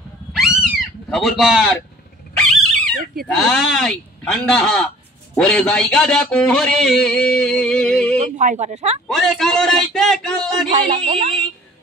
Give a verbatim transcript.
খবর কর তাই ঠান্ডা ওরে জায়গা দেখো রে ভয় করে ওরে কালো রাইতে কাল লাগেনি